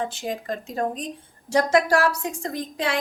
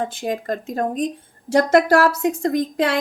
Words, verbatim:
Share करती रहूँगी। जब तक तो आप सिक्स वीक पे आए